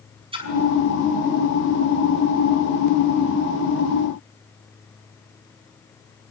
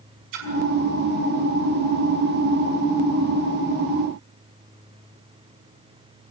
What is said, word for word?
(no speech)